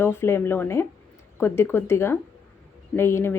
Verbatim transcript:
లో ఫ్లేమ్లోనే కొద్ది కొద్దిగా నెయ్యిని